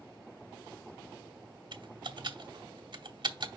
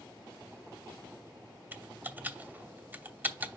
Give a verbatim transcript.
(no speech)